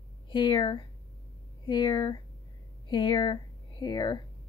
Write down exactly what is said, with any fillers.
here, here, here, here.